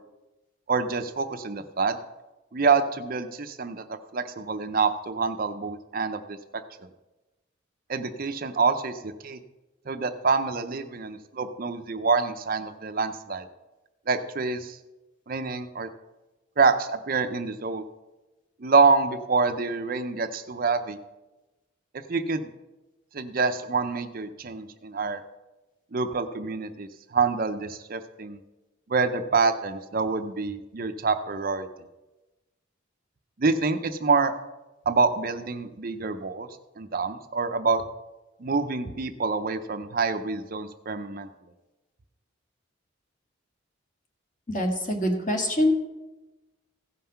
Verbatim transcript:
or just focus on the flood. We had to build systems that are flexible enough to handle both ends of the spectrum. Education also is the key, so that family living on the slope knows the warning signs of the landslide, like trees leaning or cracks appearing in the zone, long before the rain gets too heavy. If you could suggest one major change in our local communities handle this shifting weather patterns, that would be your top priority. Do you think it's more about building bigger walls and dams or about moving people away from high risk zones permanently? That's a good question.